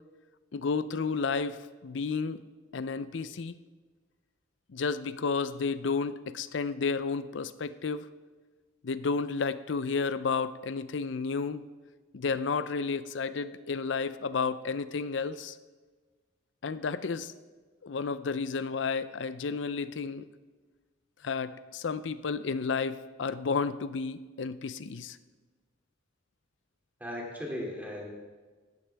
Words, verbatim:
go through life being an N P C just because they don't extend their own perspective. They don't like to hear about anything new. They're not really excited in life about anything else. And that is one of the reason why I genuinely think that some people in life are born to be N P Cs. Actually, and